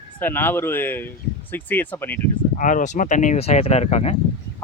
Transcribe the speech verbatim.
Sir நான் ஒரு six இயர்ஸாக பண்ணிகிட்டு இருக்கேன் சார். ஆறு வருஷமாக தென்னை விவசாயத்தில் இருக்காங்க.